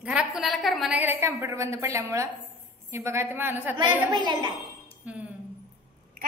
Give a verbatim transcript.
घरात कुणाला कर्माना गेलाय कॅम्प्युटर बंद पडल्यामुळं. हे बघा ते माणूस आता पहिल्यांदा